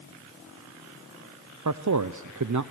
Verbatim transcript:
Our forest could not